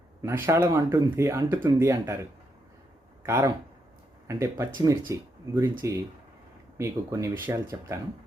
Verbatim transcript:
నషాళం అంటుంది అంటుతుంది అంటారు. కారం అంటే పచ్చిమిర్చి గురించి మీకు కొన్ని విషయాలు చెప్తాను.